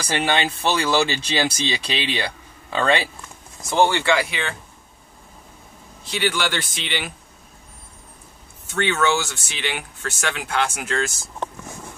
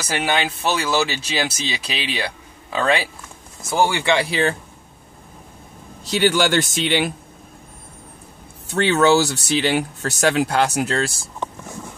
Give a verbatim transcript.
two thousand nine fully loaded G M C Acadia. Alright, so what we've got here, heated leather seating, three rows of seating for seven passengers.